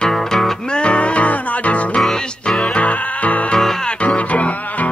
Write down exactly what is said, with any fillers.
Man, I just wish that I